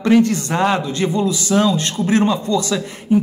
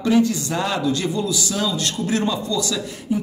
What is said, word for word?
aprendizado, de evolução, descobrir uma força